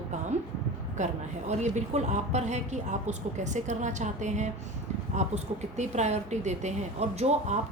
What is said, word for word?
काम करना है। और ये बिल्कुल आप पर है कि आप उसको कैसे करना चाहते हैं, आप उसको कितनी प्रायोरिटी देते हैं, और जो आप